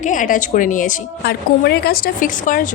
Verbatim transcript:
কে attach করে নিয়েছি। আর কোমরের কাজটা ফিক্স করার